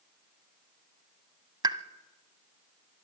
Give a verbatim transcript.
(no speech)